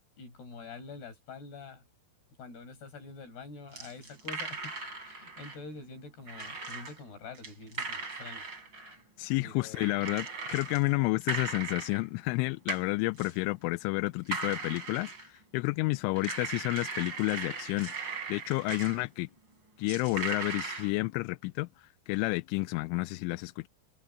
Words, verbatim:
y como darle la espalda cuando uno está saliendo del baño a esa cosa. Entonces se siente como, se siente como raro, se siente como extraño. Sí, justo, y la verdad, creo que a mí no me gusta esa sensación, Daniel. La verdad yo prefiero por eso ver otro tipo de películas. Yo creo que mis favoritas sí son las películas de acción. De hecho, hay una que quiero volver a ver y siempre repito, que es la de Kingsman. No sé si la has escuchado.